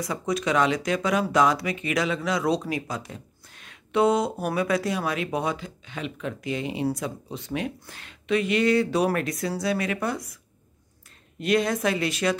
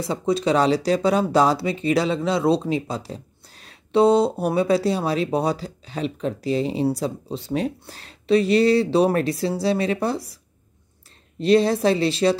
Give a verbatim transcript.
सब कुछ करा लेते हैं पर हम दांत में कीड़ा लगना रोक नहीं पाते। तो होम्योपैथी हमारी बहुत हेल्प करती है इन सब उसमें। तो ये दो मेडिसिन हैं मेरे पास। ये है साइलेशिया